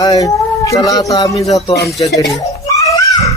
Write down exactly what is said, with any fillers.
चला आता आम्ही जातो आमच्या घरी.